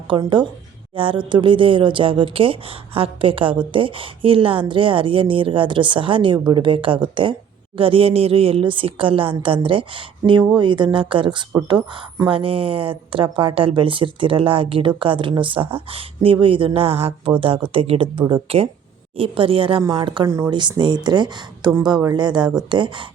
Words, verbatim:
ಹಾಕ್ಕೊಂಡು ಯಾರು ತುಳಿದೇ ಇರೋ ಜಾಗಕ್ಕೆ ಹಾಕಬೇಕಾಗುತ್ತೆ. ಇಲ್ಲ ಅಂದರೆ ಅರಿಯ ನೀರಿಗಾದರೂ ಸಹ ನೀವು ಬಿಡಬೇಕಾಗುತ್ತೆ. ಗರಿಯ ನೀರು ಎಲ್ಲೂ ಸಿಕ್ಕಲ್ಲ ಅಂತಂದರೆ ನೀವು ಇದನ್ನು ಕರಗಿಸ್ಬಿಟ್ಟು ಮನೆ ಹತ್ರ ಪಾಟಲ್ಲಿ ಬೆಳೆಸಿರ್ತೀರಲ್ಲ ಆ ಗಿಡಕ್ಕಾದ್ರೂ ಸಹ ನೀವು ಇದನ್ನು ಹಾಕ್ಬೋದಾಗುತ್ತೆ ಗಿಡದ ಬುಡಕ್ಕೆ. ಈ ಪರಿಹಾರ ಮಾಡ್ಕೊಂಡು ನೋಡಿ ಸ್ನೇಹಿತರೆ, ತುಂಬ ಒಳ್ಳೆಯದಾಗುತ್ತೆ.